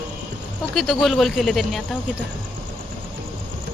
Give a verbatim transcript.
Okay, तर गोल गोल केले त्यांनी आता. ओके, तर